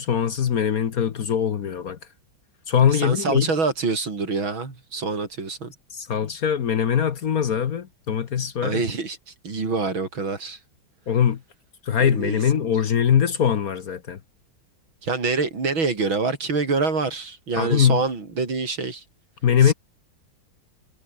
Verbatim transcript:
Soğansız menemenin tadı tuzu olmuyor bak. Soğanlı Sen yedin mi salça da hiç? atıyorsundur ya. Soğan atıyorsan. Salça menemene atılmaz abi. Domates var ya. Ay iyi bari o kadar. Oğlum hayır, menemenin Neyse. orijinalinde soğan var zaten. Ya nere, nereye göre var? Kime göre var? Yani Abi soğan dediğin şey. menemen